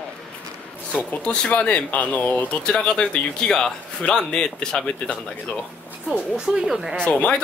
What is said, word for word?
そう、今年はね、あのどちらかというと雪が降らんねえって喋ってたんだけど、そう遅いよね。そう毎